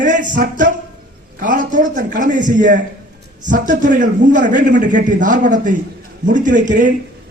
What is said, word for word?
சட்டம் காலத்தோடு தன் கடமையை செய்ய சட்டத்துறைகள் முன்வர வேண்டும் என்று கேட்டு இந்த ஆர்ப்பாட்டத்தை முடித்து வைக்கிறேன்.